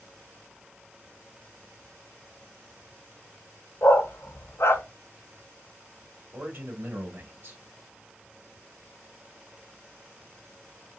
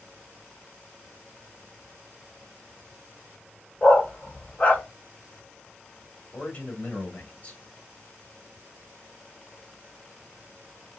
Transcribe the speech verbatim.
Origin of mineral veins.